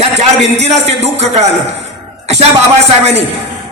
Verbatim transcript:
त्या चार भिंतींनाच ते दुःख कळालं. अशा बाबासाहेबांनी